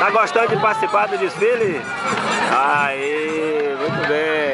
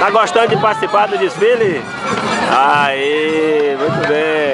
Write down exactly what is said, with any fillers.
Tá gostando de participar do desfile? Aí, muito bem.